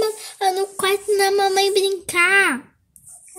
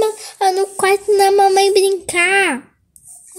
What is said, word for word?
no quarto da mamãe brincar.